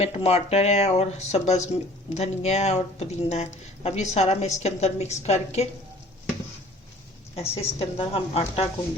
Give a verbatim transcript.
टमाटर है और सब्ज धनिया है और पुदीना है। अब ये सारा मैं इसके अंदर मिक्स करके ऐसे इसके अंदर हम आटा गूंद